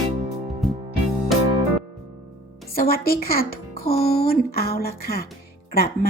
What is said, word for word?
สวัสดีค่ะทุกคนเอาละค่ะกลับมา